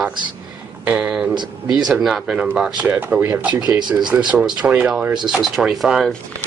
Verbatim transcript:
box. And these have not been unboxed yet, but we have two cases. This one was twenty dollars, this was twenty-five dollars.